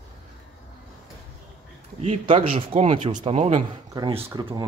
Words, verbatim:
И также в комнате установлен карниз скрытого